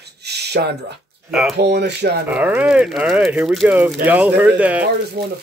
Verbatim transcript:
Chandra. You're uh, pulling a Chandra. All right, all right, here we go. Y'all heard that. The hardest one to